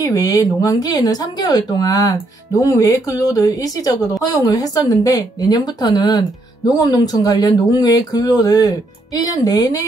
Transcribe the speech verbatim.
외에 농한기에는 삼 개월 동안 농 외 근로를 일시적으로 허용을 했었는데 내년부터는 농업농촌 관련 농 외 근로를 일 년 내내